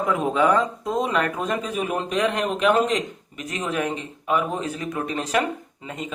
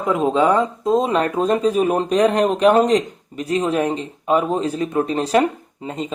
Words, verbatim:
पर होगा तो नाइट्रोजन के जो लोन पेयर हैं वो क्या होंगे, बिजी हो जाएंगे और वो इजिली प्रोटीनेशन नहीं कर